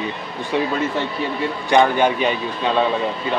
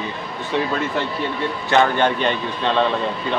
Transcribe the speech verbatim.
उससे भी बड़ी साइज चाहिए तो फिर चार हज़ार की आएगी, उसमें अलग अलग है। फिर